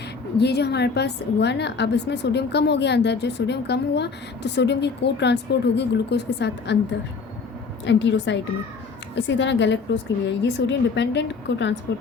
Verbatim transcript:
ये जो हमारे पास हुआ ना, अब इसमें सोडियम कम हो गया अंदर, जो सोडियम कम हुआ तो सोडियम की को ट्रांसपोर्ट होगी ग्लूकोज के साथ अंदर एंटीरोसाइट में। इसी तरह गैलेक्टोज के लिए ये सोडियम डिपेंडेंट को ट्रांसपोर्ट